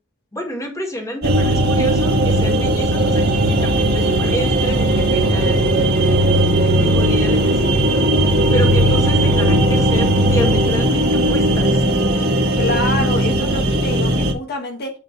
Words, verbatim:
Bueno, no impresionante, pero es curioso que sean mellizos, o sea, que físicamente se parezcan, que tengan el, el mismo día de nacimiento, pero que entonces tengan que ser diametralmente opuestas. Claro, eso es lo que te digo, que justamente